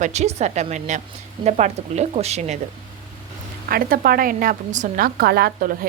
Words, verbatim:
பற்றி சட்டம் என்ன? இந்த பாடத்துக்குள்ளே கொஸ்டின் இது. அடுத்த பாடம் என்ன அப்படின்னு சொன்னால் கலா தொழுகை.